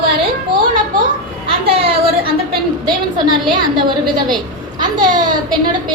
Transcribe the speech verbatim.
போனப்போ அந்த ஒரு அந்த பெண் தேவன் சொன்னார் இல்லையா, அந்த ஒரு விதவை, அந்த பெண்ணோட